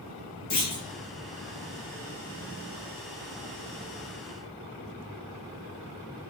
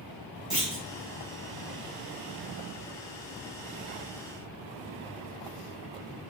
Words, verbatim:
(no speech)